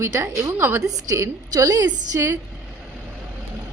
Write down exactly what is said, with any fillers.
এবং আমাদের ট্রেন চলে এসছে।